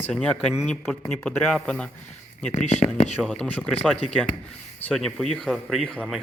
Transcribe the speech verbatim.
Це ніяка ні, ні подряпина, ні тріщина, нічого. Тому що крісла тільки сьогодні поїхали, приїхали, ми їх